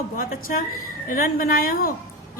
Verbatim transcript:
बहुत अच्छा रन बनाया हो।